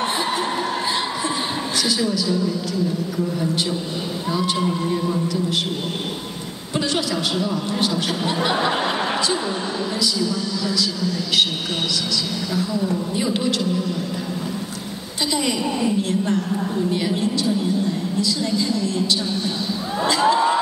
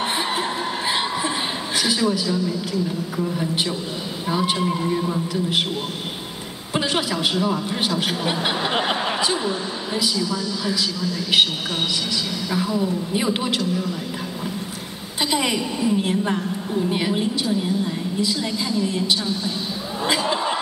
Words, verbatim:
其实我喜欢美静的歌很久了，然后《城里的月光》真的是我，不能说小时候啊，不是小时候，就我很喜欢很喜欢的一首歌。谢谢。然后你有多久没有来台湾？大概五年吧。五年。我零九年来，也是来看你的演唱会。